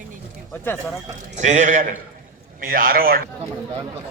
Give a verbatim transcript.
శ్రీదేవి గారు మీ ఆరో వార్డు